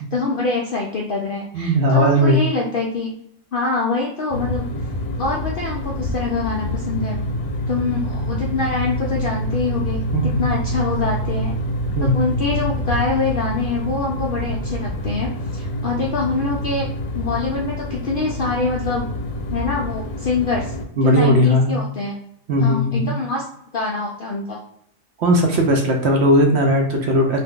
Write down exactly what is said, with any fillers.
तो हम बड़े एक्साइटेड लग रहे हैं। तो आवाज़ हमको बड़ी यही लगता है कि हाँ, वही तो मतलब और पता है हमको किस तरह का गाना पसंद है? तुम उदित नारायण को तो जानते ही होंगे, कितना अच्छा वो गाते हैं। तो हुँ। उनके जो गाए हुए गाने हैं वो हमको बड़े अच्छे लगते हैं। और देखो हम लोग के बॉलीवुड में तो कितने सारे मतलब है ना वो सिंगर्स जो बढ़िया-बढ़िया। नाइंटीज़ के होते हैं। हुँ, हुँ, हाँ, हुँ। एकदम मस्त गाना होता है उनका। कौन सबसे बेस्ट लगता है? मतलब उदित नारायण तो चलो